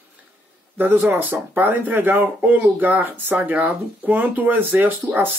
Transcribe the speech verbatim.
da desolação, para entregar ao lugar sagrado, quanto o exército